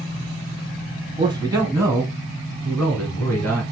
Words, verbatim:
Of course, we don't know. Irrelevant, worried eye.